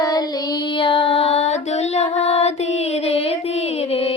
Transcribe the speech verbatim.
लिया दुल्हा धीरे धीरे